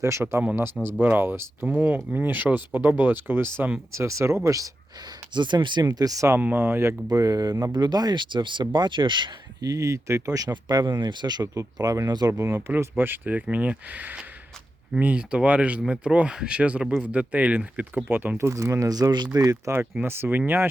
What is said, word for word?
те, що там у нас назбиралось. Тому мені що сподобалось, коли сам це все робиш, за цим всім ти сам якби наблюдаєш, це все бачиш і ти точно впевнений все, що тут правильно зроблено. Плюс, бачите, як мені мій товариш Дмитро ще зробив детейлінг під капотом. Тут з мене завжди так насвинячено.